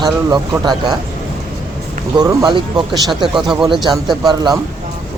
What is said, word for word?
আঠারো লক্ষ টাকা। গরুর মালিক পক্ষের সাথে কথা বলে জানতে পারলাম